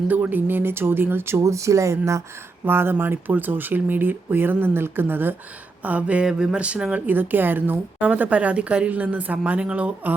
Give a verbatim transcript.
എന്തുകൊണ്ട് ഇന്ന ഇന്ന ചോദ്യങ്ങൾ ചോദിച്ചില്ല എന്ന വാദമാണ് ഇപ്പോൾ സോഷ്യൽ മീഡിയയിൽ ഉയർന്നു നിൽക്കുന്നത്. വിമർശനങ്ങൾ ഇതൊക്കെയായിരുന്നു. ഒന്നാമത്തെ പരാതിക്കാരിയിൽ നിന്ന് സമ്മാനങ്ങളോ